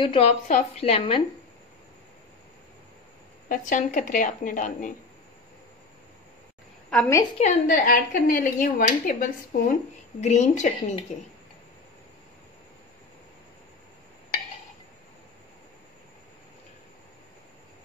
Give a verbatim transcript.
Few drops of lemon, बस चंद कतरे आपने डालने। अब मैं इसके अंदर ऐड करने लगी हूँ वन टेबल स्पून ग्रीन चटनी के।